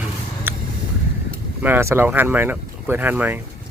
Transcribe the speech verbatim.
มาสลองหันใหม่เนาะเปิดหันใหม่